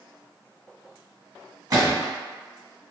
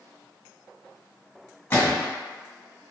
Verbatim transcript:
(no speech)